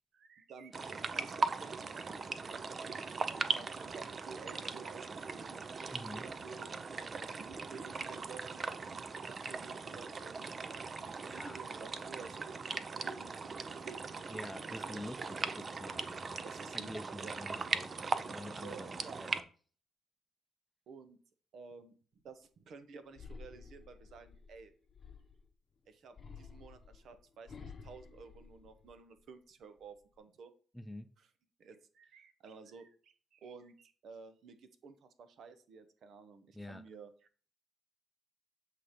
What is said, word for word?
dann ja, das ist eine Nutzungsgeschichte. Das ist natürlich eine sehr andere Welt, eine andere Unterhaltung. Und ähm, das können wir aber nicht so realisieren, weil wir sagen, ey, ich habe diesen Monat anstatt, weiß nicht, tausend Euro nur noch neunhundertfünfzig Euro auf dem Konto. Mhm. Jetzt einmal so. Und äh, mir geht's unfassbar scheiße jetzt, keine Ahnung. Ich ja. kann mir